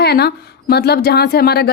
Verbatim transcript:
है ना, मतलब जहाँ से हमारा